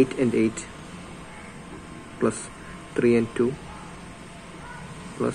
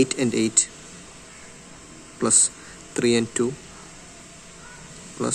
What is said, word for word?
eight and eight plus three and two